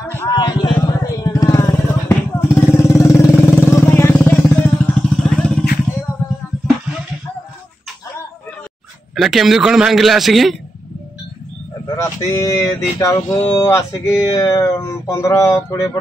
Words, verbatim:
केमती कौन भांगिला आसिकी राति दुईटा बेलू आसिकी पंद्रह कोड़े